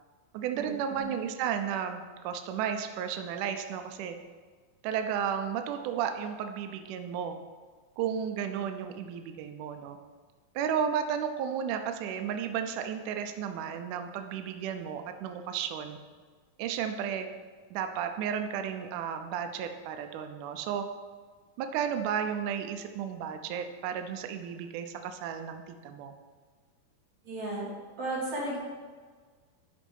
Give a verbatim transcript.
Maganda rin naman yung isa na customize, personalize 'no, kasi talagang matutuwa yung pagbibigyan mo kung gano'n yung ibibigay mo 'no. Pero matanong ko muna kasi maliban sa interes naman ng pagbibigyan mo at ng okasyon, eh, siyempre dapat meron ka ring, ah, budget para dun 'no. So, magkano ba yung naiisip mong budget para dun sa ibibigay sa kasal ng tita mo? Ayan, 'pag sa nag